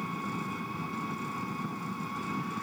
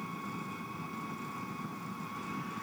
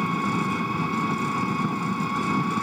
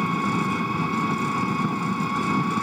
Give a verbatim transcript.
(no speech)